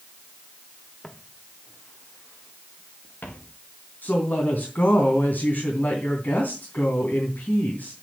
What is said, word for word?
So let us go, as you should let your guests go in peace.